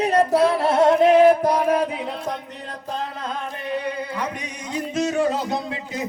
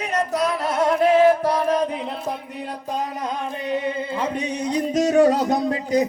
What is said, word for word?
தானானே தானதின தந்தின தானானே அப்படி இந்திரலோகம் விட்டு